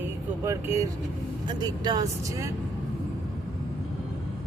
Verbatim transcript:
Eco পার্কের দিকটা আসছে।